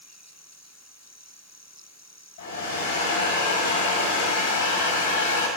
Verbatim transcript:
(no speech)